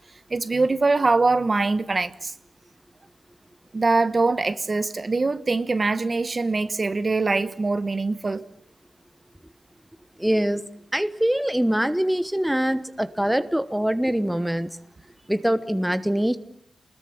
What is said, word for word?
It's beautiful how our mind connects that don't exist. Do you think imagination makes everyday life more meaningful? Yes, I feel imagination adds a color to ordinary moments. Without imagination,